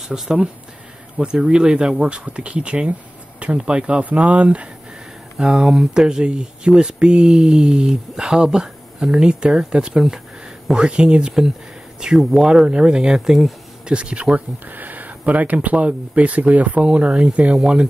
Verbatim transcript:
system with a relay that works with the keychain. Turns bike off and on. Um, there's a U S B hub underneath there that's been working. It's been through water and everything, and that thing just keeps working. But I can plug basically a phone or anything I wanted